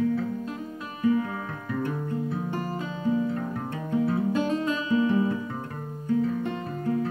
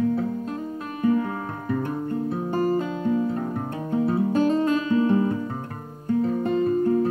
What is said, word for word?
(no speech)